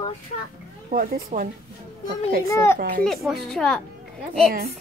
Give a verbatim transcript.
wash truck. What, this one? No, okay, look, surprise. Clip wash truck. It's yeah.